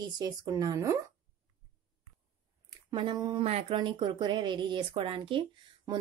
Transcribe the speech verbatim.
చేసుకున్నాను. మనం మాక్రోని కుర్కురే రెడీ చేసుకోవడానికి